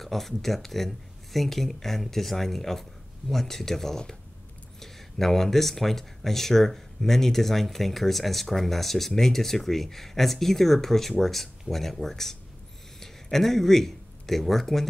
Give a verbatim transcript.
of depth in thinking and designing of what to develop. Now on this point, I'm sure many design thinkers and Scrum Masters may disagree, as either approach works when it works. And I agree, they work when